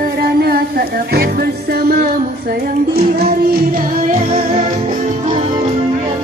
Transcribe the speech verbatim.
Karena tak dapat bersamamu sayang di hari raya.